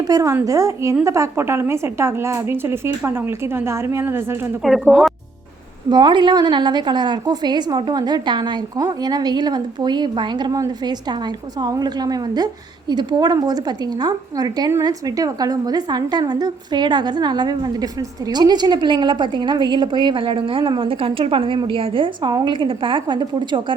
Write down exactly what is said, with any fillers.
பேர் வந்து எந்த பேக் போட்டாலுமே செட் ஆகலை அப்படின்னு சொல்லி ஃபீல் பண்ணுறவங்களுக்கு இது வந்து அருமையான ரிசல்ட் வந்து கொடுக்கும். பாடிலாம் வந்து நல்லாவே கலராக இருக்கும், ஃபேஸ் மட்டும் வந்து டேன் ஆகிருக்கும். ஏன்னா வெயிலில் வந்து போய் பயங்கரமாக வந்து ஃபேஸ் டேன் ஆகிருக்கும். ஸோ அவங்களுக்குலாமே வந்து இது போடும்போது பார்த்திங்கன்னா ஒரு டென் மினிட்ஸ் விட்டு கழுவும் போது சன்டேன் வந்து ஃபேட் ஆகிறது நல்லாவே வந்து டிஃப்ரென்ஸ் தெரியும். சின்ன சின்ன பிள்ளைங்களாம் பார்த்திங்கன்னா வெயிலில் போய் விளையாடுங்க, நம்ம வந்து கண்ட்ரோல் பண்ணவே முடியாது. ஸோ அவங்களுக்கு இந்த பேக் வந்து பிடிச்சி உட்கார